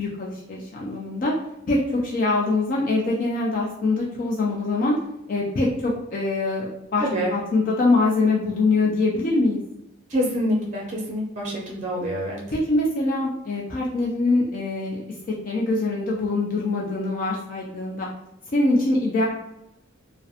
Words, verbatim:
Büyük alışveriş anlamında. Pek çok şeyi aldığımızdan evde genelde aslında çoğu zaman o zaman, eee, pek çok, eee, başlık Tabii. altında da malzeme bulunuyor diyebilir miyiz? Kesinlikle, kesinlikle o şekilde oluyor, evet. Peki mesela, eee, partnerinin, eee, isteklerini göz önünde bulundurmadığını varsaydığında senin için ideal